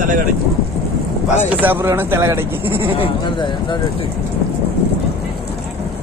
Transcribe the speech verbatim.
തലകടയ്ക്ക് first സാപ്പിറാണ് തലകടയ്ക്ക്